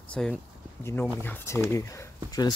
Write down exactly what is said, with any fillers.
So you normally have to drill a